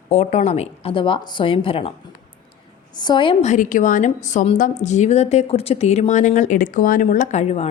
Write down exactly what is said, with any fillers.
Autonomy അഥവാ സ്വയംഭരണം. സ്വയം ഭരിക്കുവാനും സ്വന്തം ജീവിതത്തെക്കുറിച്ച് തീരുമാനങ്ങൾ എടുക്കുവാനുമുള്ള കഴിവാണ്